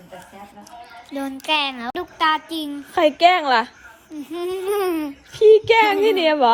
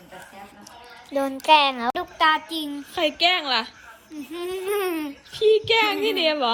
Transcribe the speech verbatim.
โดนแกล้งแล้วลูกตาจริงใครแกล้งล่ะ พี่แกล้งพี่เนมเหรอ